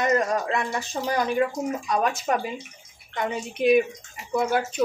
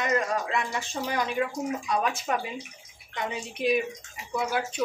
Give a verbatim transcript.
আর রান্নার সময় অনেক রকম আওয়াজ পাবেন, কারণ এদিকে অ্যাকোয়াগার্ড